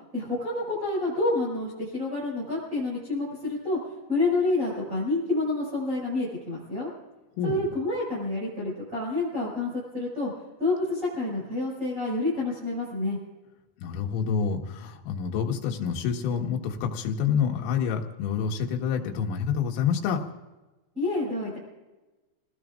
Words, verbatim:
で他の個体がどう反応して広がるのかっていうのに注目すると、群れのリーダーとか人気者の存在が見えてきますよ。そういう細やかなやり取りとか変化を観察すると、動物社会の多様性がより楽しめますね。なるほど。あの動物たちの習性をもっと深く知るためのアイデア、いろいろ教えていただいてどうもありがとうございました。いえ、どういた